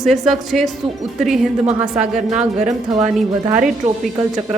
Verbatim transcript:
શીર્ષક છે, શું ઉત્તરી હિન્દ મહાસાગરના ગરમ થવાની વધારે ટ્રોપિકલ ચક્ર